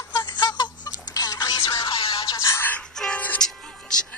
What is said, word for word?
Can you please verify your address?